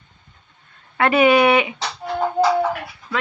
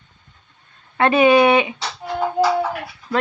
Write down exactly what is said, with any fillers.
Adik.